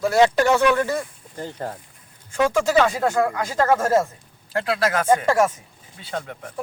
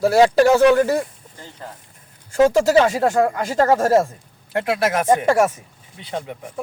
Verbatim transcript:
তাহলে একটা গাছ অলরেডি সত্তর থেকে আশি টাকা আশি টাকা ধরে আছে একটা গাছে একটা গাছে বিশাল ব্যাপার।